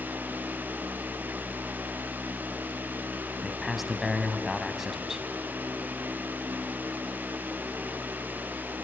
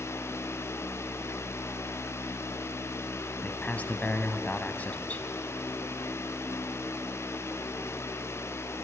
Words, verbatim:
They passed the barrier without accident.